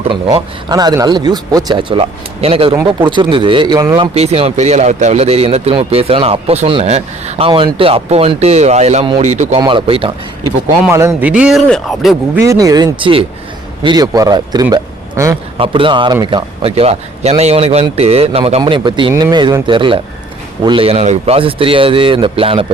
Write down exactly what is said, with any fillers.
போட்டிருந்தோம். ஆனால் அது நல்ல வியூஸ் போச்சு. ஆக்சுவலாக எனக்கு அது ரொம்ப பிடிச்சிருந்தது. இவனெல்லாம் பேசி நம்ம பெரிய ஆள் தேவையில்ல, தெரியும் தான் திரும்ப பேசுகிறேன். நான் அப்போ சொன்னேன். அவன் வந்துட்டு அப்போ வந்துட்டு வாயெல்லாம் மூடிட்டு கோமாவில் போயிட்டான். இப்போ கோமாவில் திடீர்னு அப்படியே குபீர்னு எழுந்துச்சு வீடியோ போடுறா திரும்ப. ம் அப்படி தான் ஆரம்பிக்கான். ஓகேவா? ஏன்னா இவனுக்கு வந்துட்டு நம்ம கம்பெனியை பற்றி இன்னுமே எதுவும் தெரில. உள்ள என்னோட ப்ராசஸ் தெரியாது, இந்த பிளானை